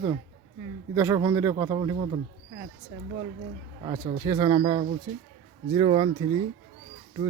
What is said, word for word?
তো এই দর্শক ফোন দিয়ে কথা বল ঠিক মতন। আচ্ছা বলবো। আচ্ছা ঠিক আছে, আমরা বলছি জিরো ওয়ান থ্রি টু